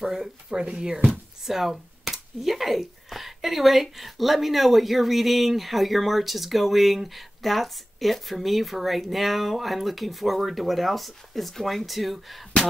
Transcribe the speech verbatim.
for, for the year. So, yay. Anyway, let me know what you're reading, how your March is going. That's it for me for right now. I'm looking forward to what else is going to uh,